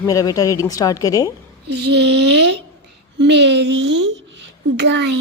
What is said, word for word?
मेरा बेटा reading start करे। ये मेरी गाय